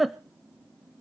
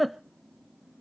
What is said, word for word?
(no speech)